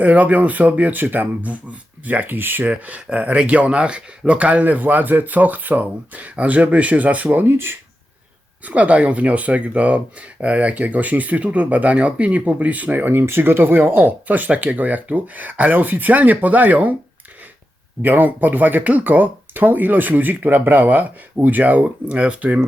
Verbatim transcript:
robią sobie, czy tam w, w jakichś regionach lokalne władze co chcą. A żeby się zasłonić, składają wniosek do jakiegoś Instytutu Badania Opinii Publicznej, oni im przygotowują, o, coś takiego jak tu, ale oficjalnie podają, biorą pod uwagę tylko tą ilość ludzi, która brała udział w tym